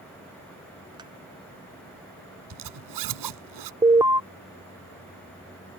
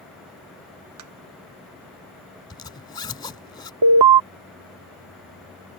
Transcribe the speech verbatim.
(no speech)